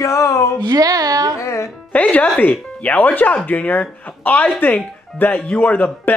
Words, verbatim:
go. Yeah. yeah. Hey, Jeffy. Yeah, what's up, Junior? I think that you are the best.